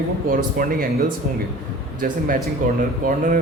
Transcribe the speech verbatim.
वो corresponding angles होंगे, जैसे मैचिंग कॉर्नर कॉर्नर